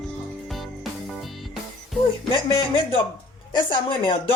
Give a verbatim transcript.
Ui, mais, mais, mais, d'ob, et ça, moi, mais,